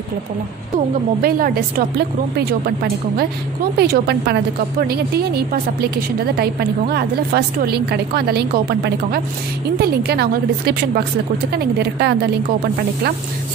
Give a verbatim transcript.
போகலாம். உங்கள் மொபைலில் டெஸ்க்டாப்பில் க்ரோம் பேஜ் ஓப்பன் பண்ணிக்கோங்க. க்ரோம் பேஜ் ஓப்பன் பண்ணதுக்கப்புறம் நீங்கள் டிஎன் இ பாஸ் அப்ளிகேஷன்றதை டைப் பண்ணிக்கோங்க. அதில் ஃபர்ஸ்ட் ஒரு லிங்க் கிடைக்கும், அந்த லிங்க் ஓப்பன் பண்ணிக்கோங்க. இந்த லிங்க்கை நான் உங்களுக்கு டிஸ்கிரிப்ஷன் பாக்ஸில் கொடுத்துருக்கேன், நீங்கள் டேரெக்டாக அந்த லிங்க் ஓப்பன் பண்ணிக்கலாம்.